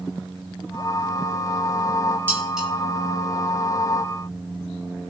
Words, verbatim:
(no speech)